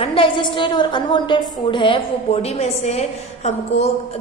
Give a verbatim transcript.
undigested और unwanted food है वो बॉडी में से हमको